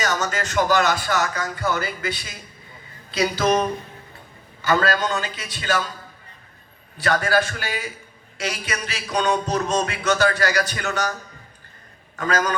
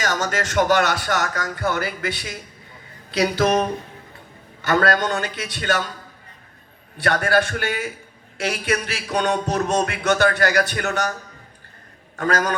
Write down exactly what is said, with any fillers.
আমাদের সবার আশা আকাঙ্ক্ষা অনেক বেশি, কিন্তু আমরা এমন অনেকেই ছিলাম যাদের আসলে এই কেন্দ্রিক কোনো পূর্ব অভিজ্ঞতার জায়গা ছিল না। আমরা এমন